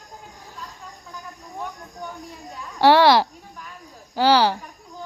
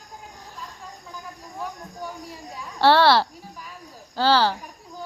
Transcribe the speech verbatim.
ಹಾಂ ಹಾಂ